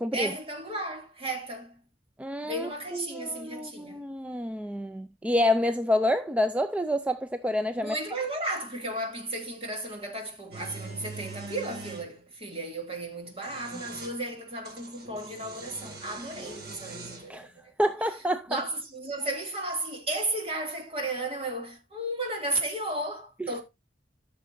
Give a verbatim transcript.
É Comprido. retangular, reta. Vem numa caixinha assim, retinha. Hum. E é o mesmo valor das outras ou só por ser coreana já é mais Muito caro? mais barato, porque uma pizza aqui em Pirassununga tá tipo acima de setenta pila, fila, filha. E eu paguei muito barato nas duas e ainda tava com cupom de inauguração. Adorei o restaurante. Nossa, se você me falar assim, esse garfo é coreano, eu, hum, managaseiô. Tô